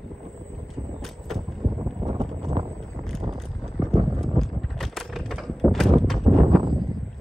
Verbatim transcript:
(no speech)